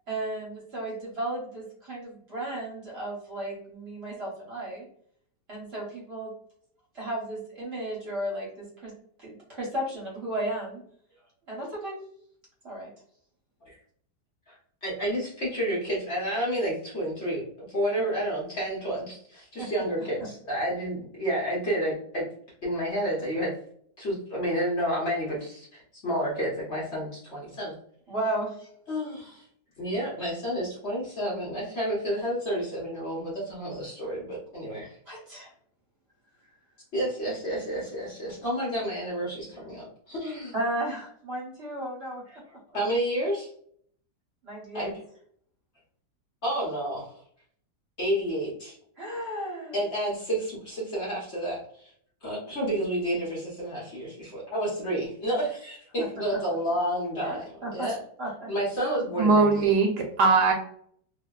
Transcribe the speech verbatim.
And so I developed this kind of brand of like me, myself, and I. And so people have this image or like this per- perception of who I am. And that's okay. It's all right. I, I just pictured your kids, and I don't mean like two and three, for whatever, I don't know, ten, twelve, just younger kids. I didn't, yeah, I did. I, I, in my head, I thought you had two, I mean, I didn't know how many, but just smaller kids. Like my son's twenty-seven. Wow. Yeah, my son is twenty-seven. I kind of have a thirty-seven year old, but that's another story. But anyway. What? Yes, yes, yes, yes, yes, yes. Oh my God, my anniversary's coming up. uh, mine too. Oh no. How many years? ninety-eight. I, oh no. eighty-eight. And add six, six and a half to that. Uh, because we dated for six and a half years before. I was three. No, it was a long time. Yeah. My son was born. Monique, I